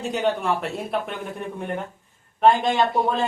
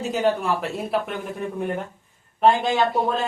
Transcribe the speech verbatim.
दिखेगा तो वहां पर इन का प्रयोग देखने को मिलेगा। कहीं कहीं आपको बोले